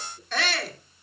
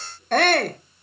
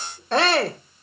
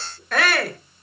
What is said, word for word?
Hey,